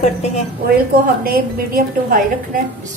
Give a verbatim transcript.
करते हैं। ऑयल को हमने मीडियम टू हाई रखना है।